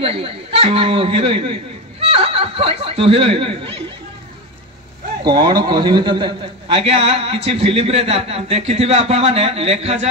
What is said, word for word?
तो हिरोइन तो हिरोइन कौन कहबे तते आगे किछि फिल्म रे देखिथिबे आपण माने लेखा